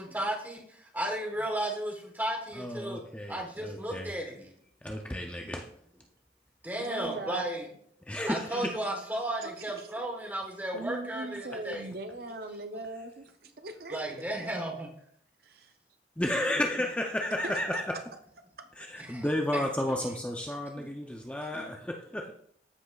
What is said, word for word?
Tati. I didn't realize it was from Tati oh, until okay. I just okay. looked at it. Okay, nigga. Damn, like, I told you I saw it and kept scrolling. I was at work earlier today. Damn, nigga. Like, damn. Dave, I talking about some, so Sean, nigga, you just lied.